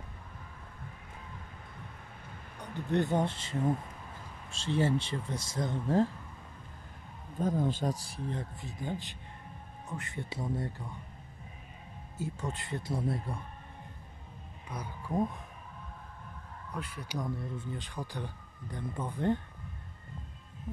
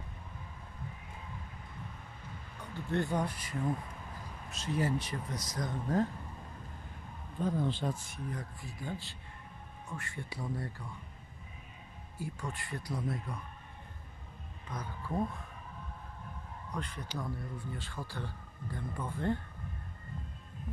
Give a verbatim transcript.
Odbywa się przyjęcie weselne w aranżacji, jak widać, oświetlonego i podświetlonego parku. Oświetlony również hotel dębowy.